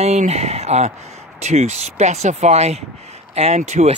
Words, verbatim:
uh, to specify and to